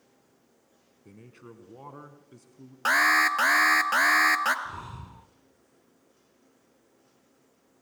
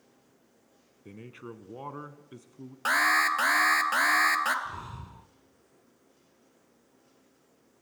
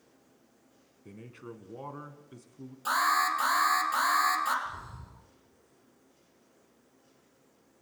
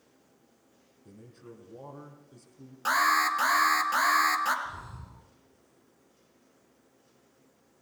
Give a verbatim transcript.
The nature of water is fluid.